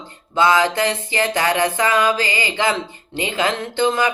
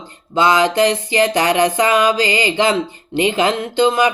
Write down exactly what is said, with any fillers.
वातस्य तरसा वेगं निहन्तुम